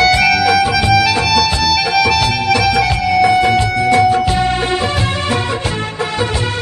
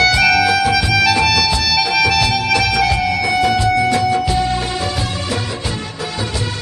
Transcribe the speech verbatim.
(no speech)